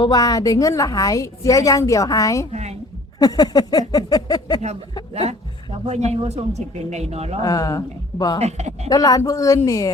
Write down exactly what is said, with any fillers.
เพราะว่าได้เงินละหายเสียอย่างเดียวหายหายแล้วแล้วพ่อใหญ่บ่ทรงสิเป็นไดเนาะรอบ่แล้วหลานผู้อื่นนี่